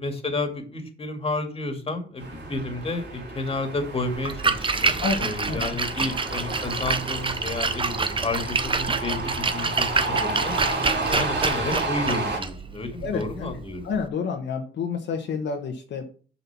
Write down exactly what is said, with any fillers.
Mesela bir üç birim harcıyorsam, e, bir birim de, eee, kenarda koymaya çalışıyorum. Aynen. Eee, yani bir, hani, kazandığım veya ne bileyim harcadığım belli bir ücret kadarını, yani, kenara koyuyorum diyorsun. Öyle mi? Evet, Doğru mu yani, anlıyorum? aynen doğru anlıyorsun. Ya, bu mesela şeylerde, işte